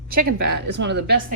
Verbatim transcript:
Chicken fat is one of the best things